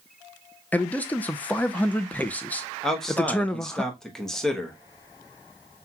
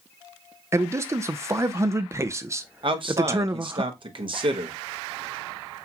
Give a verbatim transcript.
At a distance of five hundred paces, outside, at the turn of he a stopped to consider.